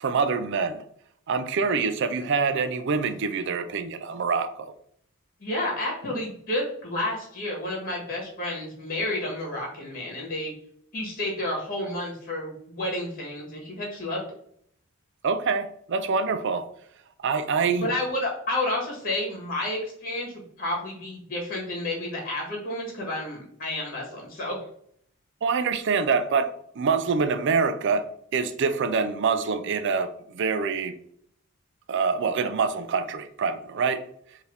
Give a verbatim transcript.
from other men. I'm curious, have you had any women give you their opinion on Morocco? Yeah, actually, just last year, one of my best friends married a Moroccan man, and they he stayed there a whole month for wedding things, and she said she loved it. Okay, that's wonderful. I, But I, I would I would also say my experience would probably be different than maybe the average woman's because I'm I am Muslim. So well, I understand that, but Muslim in America is different than Muslim in a very, uh, well, in a Muslim country, right?